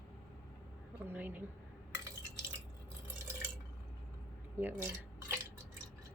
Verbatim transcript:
ลงหน่อยหนึ่งเยอะไหม